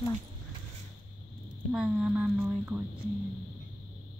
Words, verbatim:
Mangan anu kucing.